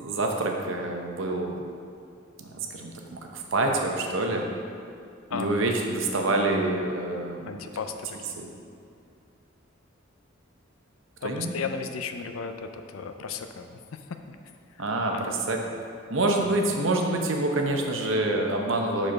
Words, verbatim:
Завтрак был, скажем, таком, как в патио, что ли. А. Его вечно доставали... Антипасты такие. Кто постоянно везде еще наливают этот просекко. А, просекко. Может быть, может быть, его, конечно же, обманывала